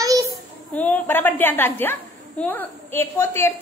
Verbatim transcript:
હું બરાબર ધ્યાન રાખજો. હું એકોતેર